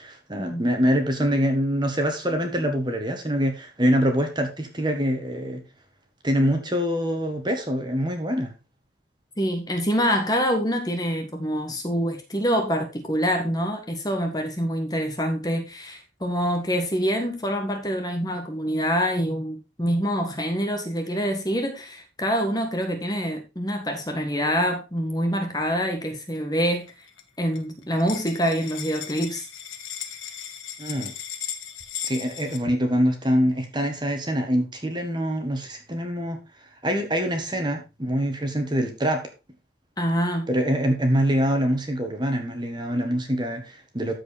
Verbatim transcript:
O sea, me, me da la impresión de que no se basa solamente en la popularidad, sino que hay una propuesta artística que eh, tiene mucho peso, es muy buena. Sí, encima cada uno tiene como su estilo particular, ¿no? Eso me parece muy interesante. Como que si bien forman parte de una misma comunidad y un mismo género, si se quiere decir, cada uno creo que tiene una personalidad muy marcada y que se ve en la música y en los videoclips. Mm. Sí, es, es bonito cuando están, están esas escenas. En Chile no, no sé si tenemos... Hay, hay una escena muy presente del trap, Ah, pero es, es- es más ligado a la música urbana, es más ligado a la música de los